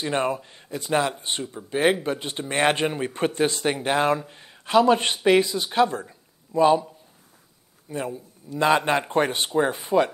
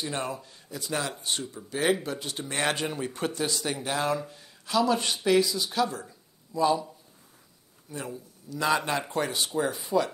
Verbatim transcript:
You know, it's not super big, but just imagine we put this thing down. How much space is covered? Well, you know, not, not quite a square foot.